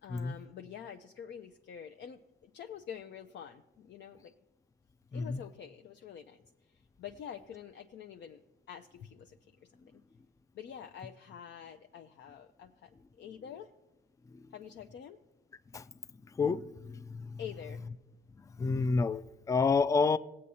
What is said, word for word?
Mhm. Um, but yeah, I just got really scared. And chat was going real fun, you know, like it was Mhm. okay. It was really nice. But yeah, I couldn't I couldn't even ask if he was okay or something. But yeah, I've had I have I've had Either. Have you talked to him? Who? Either. No. Oh, oh.